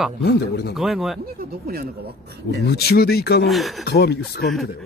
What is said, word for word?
なんで俺なんかごめんごめん。どこにあるのかわかんない。俺夢中でイカの皮薄皮見てたよ。